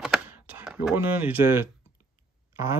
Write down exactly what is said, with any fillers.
자, 요거는 이제 아